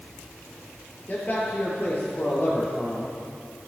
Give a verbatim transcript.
Get back to your place before a lover, Carl.